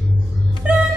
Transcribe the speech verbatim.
(no speech)